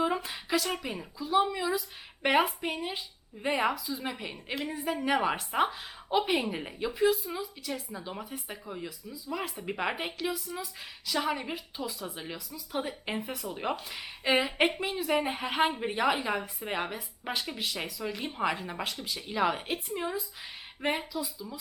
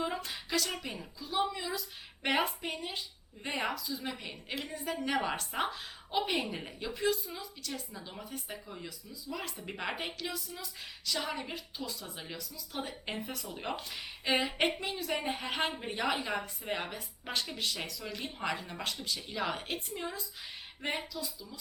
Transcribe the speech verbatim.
Kaşar peynir kullanmıyoruz. Beyaz peynir veya süzme peynir. Evinizde ne varsa o peynirle yapıyorsunuz. İçerisine domates de koyuyorsunuz. Varsa biber de ekliyorsunuz. Şahane bir tost hazırlıyorsunuz. Tadı enfes oluyor. Ee, ekmeğin üzerine herhangi bir yağ ilavesi veya başka bir şey, söylediğim haricinde başka bir şey ilave etmiyoruz. Ve tostumuz